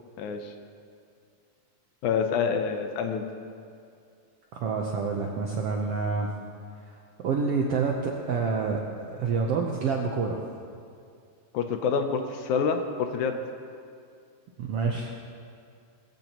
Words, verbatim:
ماشي. آه، اسأل- آه، اسألني انت. خلاص هقول لك مثلا، آه، قول لي ثلاث آه رياضات بتتلعب بكورة. كرة القدم، كرة السلة، كرة اليد. ماشي.